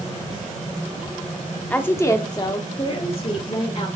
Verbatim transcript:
As he did so, clear and sweet rang out